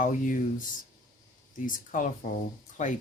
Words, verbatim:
I'll use these colorful clay